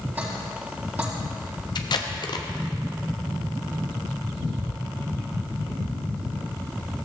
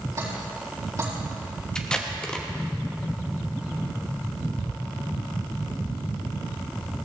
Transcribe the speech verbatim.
(no speech)